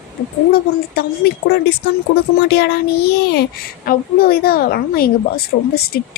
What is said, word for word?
கூட பிறந்த தம்பி கூட டிஸ்கவுண்ட் கொடுக்க மாட்டியாடா நீ அவ்வளோ இதாக. ஆமாம், எங்கள் பாஸ் ரொம்ப ஸ்ட்ரிக்ட்.